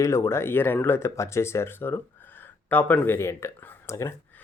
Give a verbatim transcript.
లో కూడా ఇయర్ ఎండ్లో అయితే పర్చేస్ చేస్తారు టాప్ అండ్ వేరియంట్ ఓకేనా.